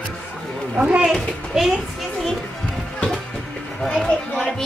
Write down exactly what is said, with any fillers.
Okay, excuse me. I want to be